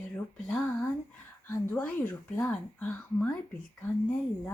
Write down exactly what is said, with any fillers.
Aeroplan għandu aeroplan aħmar bil-kannella.